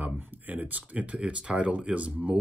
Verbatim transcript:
Um, and it's, it, it's titled, Is Mo